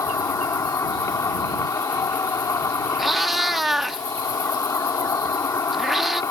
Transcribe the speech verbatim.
Ah! Ah!